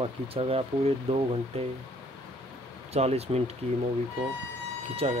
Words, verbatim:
खींचा गया। पूरे दो घंटे चालीस मिनट की मूवी को खींचा गया।